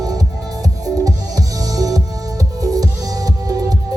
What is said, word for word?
(no speech)